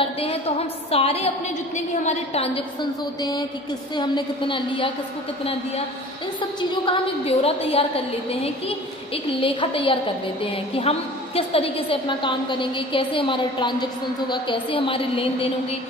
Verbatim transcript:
करते हैं तो हम सारे अपने जितने भी हमारे ट्रांजेक्शन्स होते हैं कि किससे हमने कितना लिया, किसको कितना दिया, इन सब चीज़ों का हम एक ब्यौरा तैयार कर लेते हैं कि एक लेखा तैयार कर लेते हैं कि हम किस तरीके से अपना काम करेंगे, कैसे हमारा ट्रांजेक्शन्स होगा, कैसे हमारे लेन देन होंगे,